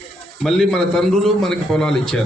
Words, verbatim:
మళ్ళీ మన తండ్రులు మనకి పొలాలు ఇచ్చారు.